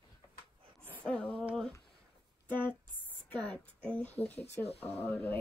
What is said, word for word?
So that's good, and he could do all the way.